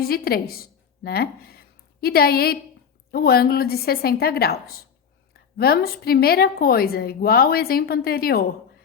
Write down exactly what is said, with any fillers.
de três, né? E daí, o ângulo de sessenta graus. Vamos, primeira coisa, igual ao exemplo anterior,